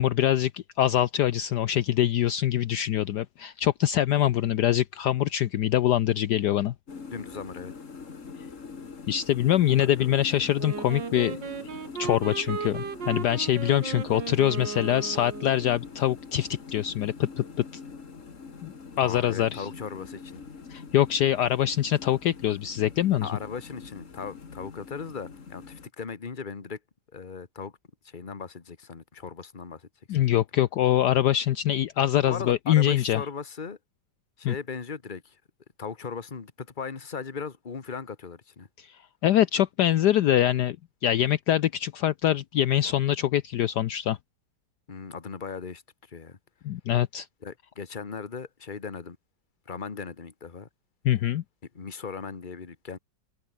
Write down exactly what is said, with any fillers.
Hamur birazcık azaltıyor acısını. O şekilde yiyorsun gibi düşünüyordum hep. Çok da sevmem hamurunu. Birazcık hamur çünkü mide bulandırıcı geliyor bana. Dümdüz hamur, evet. İşte bilmiyorum, yine de bilmene şaşırdım. Komik bir çorba çünkü. Hani ben şey biliyorum çünkü oturuyoruz mesela saatlerce abi tavuk tiftikliyorsun böyle pıt pıt pıt. Azar Aa, evet, azar. Tavuk çorbası için. Yok şey arabaşın içine tavuk ekliyoruz biz, siz eklemiyor musunuz? Arabaşın için tav tavuk atarız da yani tiftiklemek deyince benim direkt e, tavuk şeyinden bahsedeceksin zannettim. Çorbasından bahsedeceksin. Yok yok, o arabaşın içine azar Bu azar arada böyle ince arabaşı ince. çorbası Hı. şeye benziyor direkt. Tavuk çorbasının tıpatıp aynısı, sadece biraz un falan katıyorlar içine. Evet çok benzeri de yani ya yemeklerde küçük farklar yemeğin sonunda çok etkiliyor sonuçta. Hmm, adını bayağı değiştirtiyor yani. Evet. Ya, geçenlerde şey denedim. Ramen denedim ilk defa. Hı hı. Miso ramen diye bir dükkan.